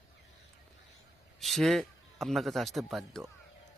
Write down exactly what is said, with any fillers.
সে আপনার কাছে আসতে বাধ্য।